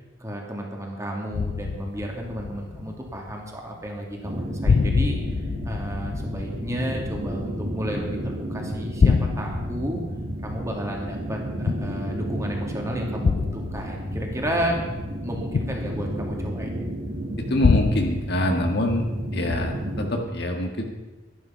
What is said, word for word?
ke teman-teman kamu dan membiarkan teman-teman kamu tuh paham soal apa yang lagi kamu rasain. Jadi uh, sebaiknya coba untuk mulai lebih terbuka sih. Siapa tahu kamu bakalan dapat uh, dukungan emosional yang kamu butuhkan. Kira-kira memungkinkan nggak buat kamu cobain? Itu memungkinkan, namun ya tetap ya mungkin